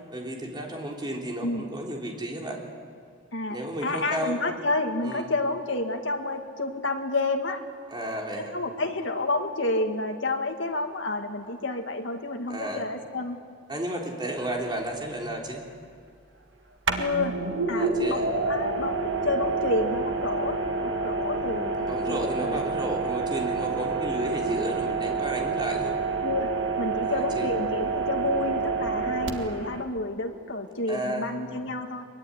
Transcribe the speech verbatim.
Bởi vì thực ra trong bóng chuyền thì nó cũng có nhiều vị trí á bạn. À, Nếu mà mình à, không à, mình cao có chơi, mình có ừm, chơi bóng chuyền ở trong, ơ, trung tâm game á, à, vậy nó có một à? cái rổ bóng chuyền rồi cho mấy trái bóng, ờ, là mình chỉ chơi vậy thôi chứ mình hông có chơi ở À, sân. à, nhưng mà thực tế ở ngoài thì bạn đã chơi lần nào chưa? Chưa, à, À, chưa bóng à? á, bóng chơi bóng chuyền thôi, bóng rổ á, bóng rổ thì Bóng rổ thì nó vào cái rổ, còn bóng chuyền thì nó có một cái lưới ở giữa rồi mình đánh qua đánh lại thôi. chưa, mình chỉ chơi À, bóng chưa. chuyền, kiểu như, cho vui, tức là hai người, hai ba người đứng rồi chuyền À. banh cho nhau thôi.